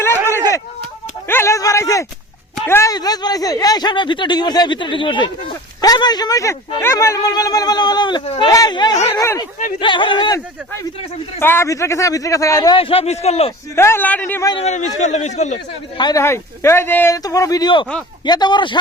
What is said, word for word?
ভিতরে ঢুকি পড়ছে ভিতরে ঢুকি পড়ছে ভিতরে গেছে ভিতরে গেছে সব মিস করলো লাঠি নিয়ে মাইনে মিস করলো মিস করলো হাই রে হাই এই যে এত বড় ভিডিও এত বড়